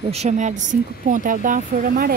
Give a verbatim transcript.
Eu chamo ela de cinco pontos, ela dá uma flor amarela.